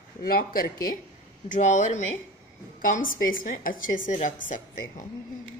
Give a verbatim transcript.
Lock करके drawer में कम space में अच्छे से रख सकते हो।